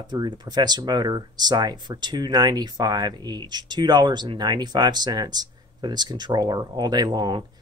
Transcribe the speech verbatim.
through the Professor Motor site for two dollars and ninety-five cents each. two dollars and ninety-five cents for this controller all day long.